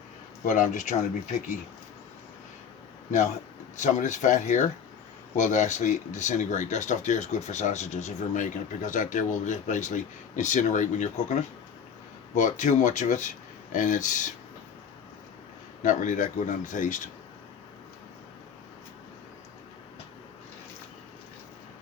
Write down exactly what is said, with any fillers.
but I'm just trying to be picky. Now, some of this fat here will actually disintegrate. That stuff there is good for sausages if you're making it, because that there will just basically incinerate when you're cooking it. But too much of it, and it's not really that good on the taste.